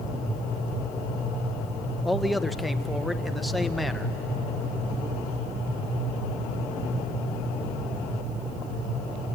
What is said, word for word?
All the others came forward in the same manner.